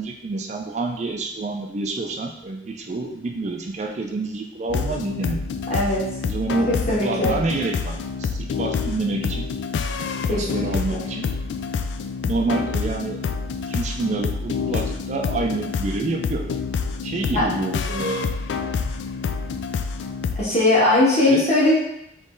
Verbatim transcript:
müzik dinlesen, bu hangi enstrümandır diye sorsan birçoğu bilmiyordu. Çünkü herkesin müzik kulağı olmaz mı yani? Evet. O zaman kulaklığa ne gerek var? Sırf bas dinlemek için, basıları almak için. Normal yani iki üç bin liralık kulaklıkta aynı görevi yapıyor. Şey gibi bu... E, şey, aynı şeyi söyle.